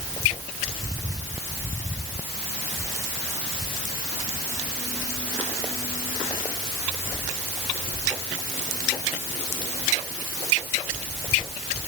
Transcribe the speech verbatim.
(no speech)